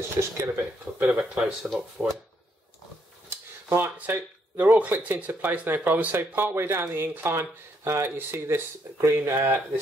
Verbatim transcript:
Let's just get a bit, a bit of a closer look for you. Right, so they're all clicked into place, no problem. So part way down the incline, uh, you see this green, uh, this